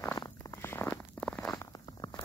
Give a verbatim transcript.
(no speech)